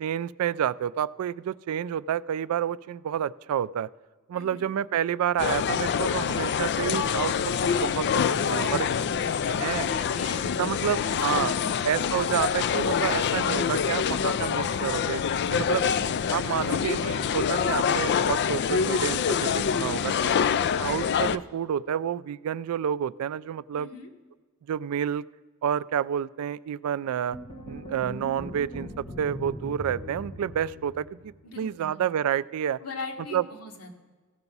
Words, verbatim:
Change पे जाते हो, तो आपको एक जो चेंज होता है, कई बार वो चेंज बहुत अच्छा होता है। तो मतलब जब मैं पहली बार आया था, मेरे को तो हमेशा से ही साउथ की मूवी बहुत पसंद था, पर मैं इसका मतलब हाँ, ऐसा हो जाता है कि मतलब ऐसा नहीं होगा कि आप वहाँ पे मिस करोगे। मतलब आप मानोगे नहीं, सोशल मीडिया आपने बहुत सोशल मीडिया इंफ्लुएंसर को सुना होगा कि साउथ का जो फूड होता है, वो वीगन जो लोग होते हैं ना, जो मतलब हुँ, जो मिल्क और क्या बोलते हैं इवन अ, नॉन-वेज इन सब से वो दूर रहते हैं, उनके लिए बेस्ट होता है क्योंकि इतनी बिल्कुल, ज़्यादा वैरायटी है। वैराइटी मतलब बहुत ज़्यादा।